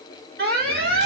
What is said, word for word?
(no speech)